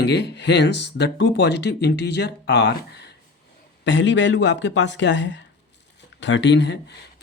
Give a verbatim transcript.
hence the two positive integer are, पहली value आपके पास क्या है थर्टीन है,